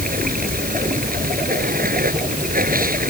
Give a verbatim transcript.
(no speech)